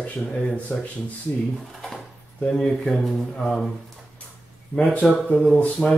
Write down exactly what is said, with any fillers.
section A and section C. Then you can um, match up the little smiley